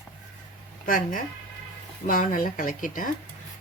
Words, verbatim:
பாருங்கள், மாவு நல்லா கலக்கிட்டேன்.